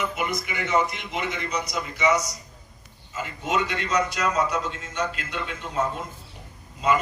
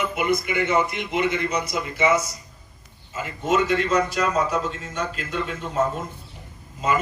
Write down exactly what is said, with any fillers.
पलसखेडे गावातील गोरगरिबांचा विकास आणि गोरगरिबांच्या माता भगिनींना केंद्रबिंदू मागून